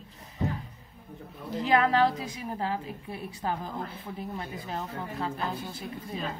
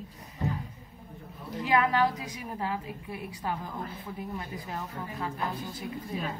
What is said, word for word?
Ja, nou het is inderdaad, ik, ik sta wel open voor dingen, maar het is wel van, het gaat wel zoals ik het wil. Ja.